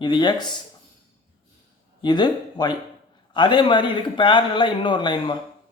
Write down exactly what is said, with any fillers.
இது எக்ஸ், இது ஒய். அதே மாதிரி இதுக்கு பேரலலாக இன்னொரு லைன்மா,